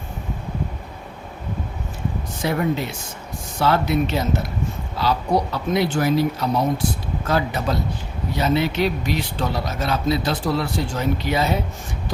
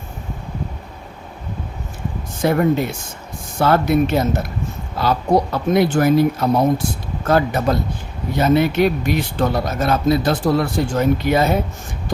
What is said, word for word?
seven days सात दिन के अंदर आपको अपने ज्वाइनिंग अमाउंट्स का डबल यानी कि बीस डॉलर, अगर आपने दस डॉलर से ज्वाइन किया है तो